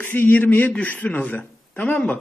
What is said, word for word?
eksi yirmiye düşsün hızı. Tamam mı?